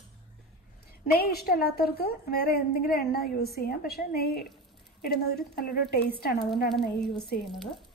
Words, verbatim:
നെയ്യ് ഇഷ്ടമല്ലാത്തവർക്ക് വേറെ എന്തെങ്കിലും എണ്ണ യൂസ് ചെയ്യാം. പക്ഷേ നെയ്യ് ഇടുന്നതൊരു നല്ലൊരു ടേസ്റ്റാണ്, അതുകൊണ്ടാണ് നെയ്യ് യൂസ് ചെയ്യുന്നത്.